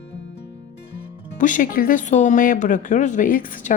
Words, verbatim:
Bu şekilde soğumaya bırakıyoruz ve ilk sıcak